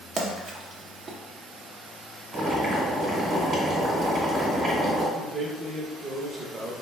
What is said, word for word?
Briefly, it goes about